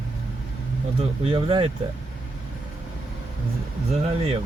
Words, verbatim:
От уявляєте, взагалі